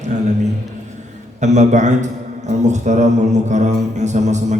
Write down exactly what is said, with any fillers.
Alamin. Amma ba'd, al-mukhtaram wal mukarram yang sama-sama